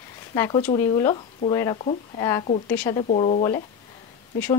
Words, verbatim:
দেখো চুড়িগুলো পুরো এরকম কুর্তির সাথে পরবো বলে ভীষণ